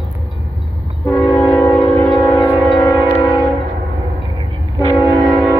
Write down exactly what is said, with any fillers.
(no speech)